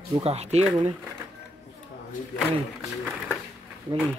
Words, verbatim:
Do carteiro, né? Aí. Olha aí.